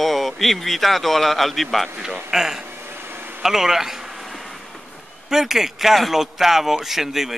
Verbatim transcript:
Ho invitato al, al dibattito. Eh, allora, perché Carlo ottavo scendeva